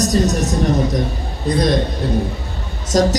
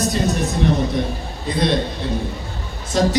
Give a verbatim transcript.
ഇത് സത്യ